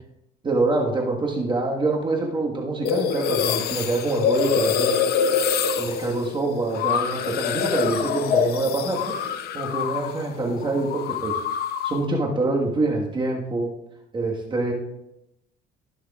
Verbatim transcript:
de lograrlo. Por ejemplo, si ya yo no puedo ser productor musical, entonces pues, me quedo como el juego diferente, el descargo el software, ya una alternativa, pero yo sé que ahí no voy a pasar, ¿no? Como que uno se mentaliza ahí porque pues, son muchos factores que influyen, el tiempo, el estrés,